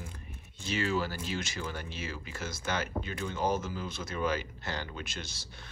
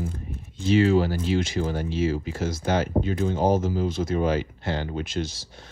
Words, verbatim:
U and then U two and then U, because that you're doing all the moves with your right hand, which is